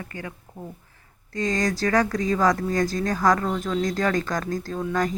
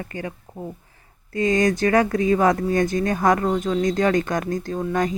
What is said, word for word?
ਕੇ ਰੱਖੋ। ਤੇ ਜਿਹੜਾ ਗਰੀਬ ਆਦਮੀ ਹੈ ਜਿਹਨੇ ਹਰ ਰੋਜ਼ ਉਨੀ ਦਿਹਾੜੀ ਕਰਨੀ ਤੇ ਉਨਾ ਹੀ